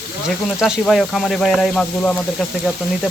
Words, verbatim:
যে কোনো চাষি ভাই ও খামারি ভাইয়েরা এই মাছগুলো আমাদের কাছ থেকে আপনারা নিতে